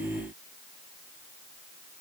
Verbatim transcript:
(no speech)